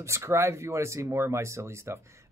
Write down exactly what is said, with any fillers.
Subscribe if you want to see more of my silly stuff.